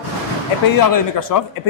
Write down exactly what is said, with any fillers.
É pedido agora do Microsoft, é pedido